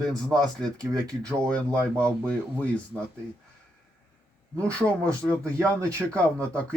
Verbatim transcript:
один з наслідків, які Джоу Енлай мав би визнати. Ну що можна сказати, я не чекав на такий